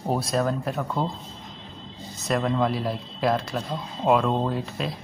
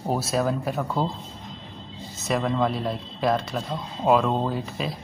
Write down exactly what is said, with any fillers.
O seven पे रखो, seven वाली लाइक पे आर्क लगाओ और ओ एट पे